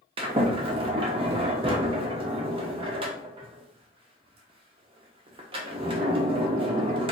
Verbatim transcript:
(no speech)